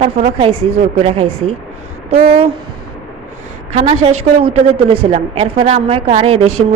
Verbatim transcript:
তারপরও খাইছি, জোর করে খাইছি। তো খানা শেষ করে উঠতে তুলেছিলাম, এরপরে আমি আরে দেশি